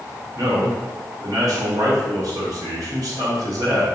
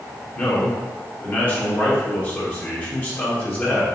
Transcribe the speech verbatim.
No, the National Rifle Association stopped his ad.